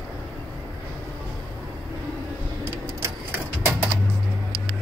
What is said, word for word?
(no speech)